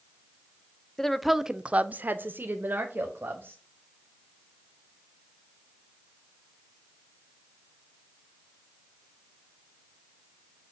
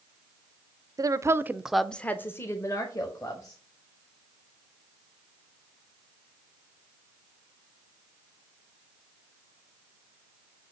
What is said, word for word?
The Republican clubs had seceded monarchical clubs.